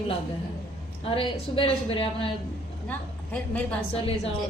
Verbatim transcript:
लग है। अरे सुबेरे सुबेरे अपने ना फिर मेरे पास ले जाओ।